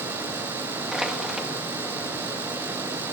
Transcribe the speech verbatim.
(no speech)